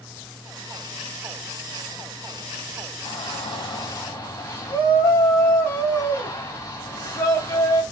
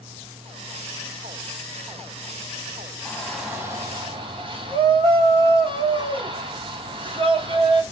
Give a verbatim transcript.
(no speech)